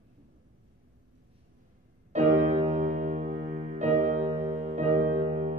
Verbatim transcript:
(no speech)